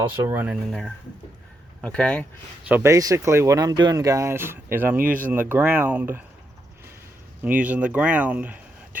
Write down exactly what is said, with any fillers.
also running in there. Okay, so basically what I'm doing, guys, is I'm using the ground I'm using the ground